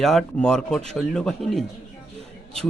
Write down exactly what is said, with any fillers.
বিরাট মর্কট সৈন্যবাহিনী